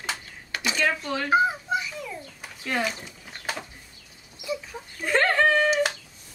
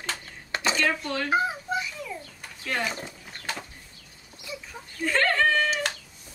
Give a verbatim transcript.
Be careful. Oh, yeah.